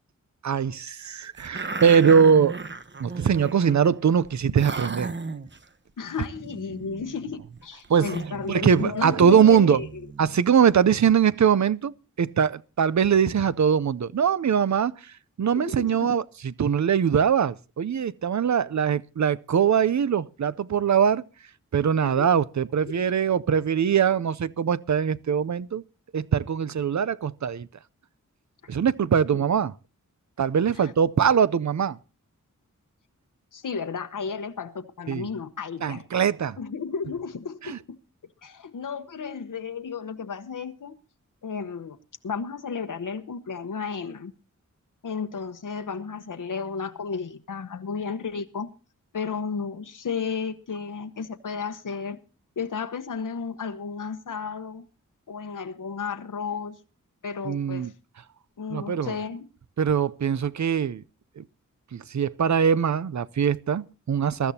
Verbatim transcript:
Ay, s- pero no te enseñó a cocinar o tú no quisiste aprender. Ay, Pues bueno, está bien, porque uno no a se todo tiene mundo, que... así como me estás diciendo en este momento, está, tal vez le dices a todo mundo, no, mi mamá no me enseñó a... Si tú no le ayudabas, oye, estaban la, la, la escoba ahí, los platos por lavar, pero nada, usted prefiere o prefería, no sé cómo está en este momento, estar con el celular acostadita. Eso no es culpa de tu mamá. Tal vez le faltó palo a tu mamá. Sí, ¿verdad? A ella le faltó para Sí, mí, no, a ella. chancleta. No, pero en serio, lo que pasa es que em, vamos a celebrarle el cumpleaños a Emma. Entonces vamos a hacerle una comidita, algo bien rico, pero no sé qué, qué se puede hacer. Yo estaba pensando en un- algún asado o en algún arroz, pero Mm, pues no, no pero, sé. pero pienso que eh, si es para Emma la fiesta, un asado.